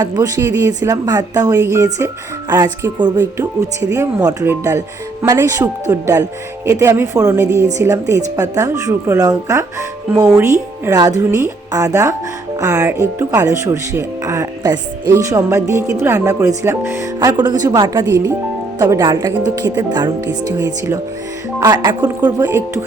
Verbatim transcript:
ভাত বসিয়ে দিয়েছিলাম, ভাতটা হয়ে গিয়েছে। আর আজকে করব একটু উচ্ছে দিয়ে মটরের ডাল, মানে শুক্তোর ডাল। এতে আমি ফোড়নে দিয়েছিলাম তেজপাতা, শুকনো লঙ্কা, মৌরি, রাঁধুনি, আদা আর একটু কালো সর্ষে, আর ব্যাস এই সম্বার দিয়ে কিন্তু রান্না করেছিলাম। আর কোনো কিছু বাটা দিইনি, তবে ডালটা কিন্তু খেতে দারুণ টেস্টি হয়েছিল। আর এখন করব একটু